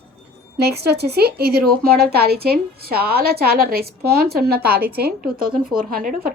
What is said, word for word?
next వచ్చేసి ఇది rope model thali chain, చాలా చాలా రెస్పాన్స్ ఉన్న thali chain, two thousand four hundred